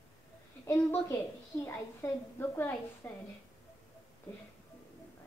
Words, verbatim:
And look it, he, I said, look what I said.